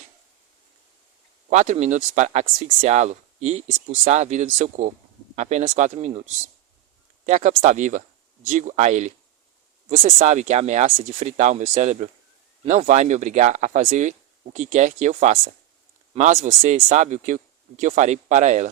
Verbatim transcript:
quatro minutos para asfixiá-lo e expulsar a vida do seu corpo. Apenas quatro minutos. Teacup está viva. Digo a ele. Você sabe que a ameaça de fritar o meu cérebro não vai me obrigar a fazer o que quer que eu faça. Mas você sabe o que eu, o que eu farei para ela.